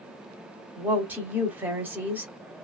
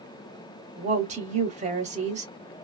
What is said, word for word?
Woe to you, Pharisees!